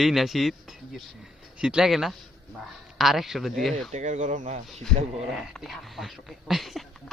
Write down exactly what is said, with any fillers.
এই না শীত শীত লাগে না আর একশো দিয়ে টাকার গরম না শীত লাগবে